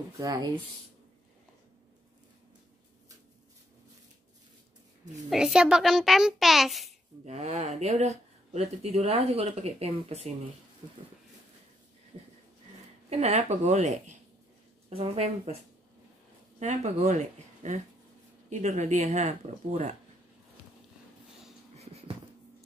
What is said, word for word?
guys. Hmm. Udah siap pakai pempes. Udah, dia udah udah tertidur aja kalau udah pakai pempes ini. Kenapa golek? Pasang pempes. Kenapa golek? Hah? Tidurlah dia, ha, pura-pura.